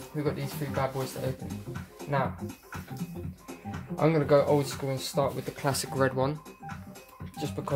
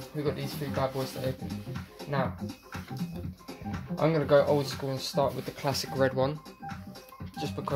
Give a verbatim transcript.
we've got these three bad boys to open. Now, I'm going to go old school and start with the classic red one, just because